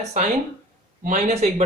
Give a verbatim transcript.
sign minus एक